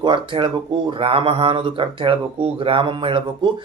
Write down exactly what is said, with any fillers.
ಅರ್ಥ ಹೇಳಬೇಕು, ರಾಮ ಅನ್ನೋದಕ್ಕೆ ಅರ್ಥ ಹೇಳಬೇಕು, ಗ್ರಾಮಮ್ಮ ಹೇಳಬೇಕು,